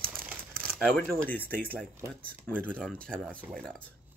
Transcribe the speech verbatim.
I already know what this tastes like, but I'm gonna do it on camera, so why not?